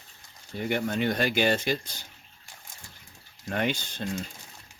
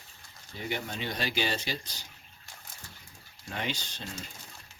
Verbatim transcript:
So I got my new head gaskets. Nice and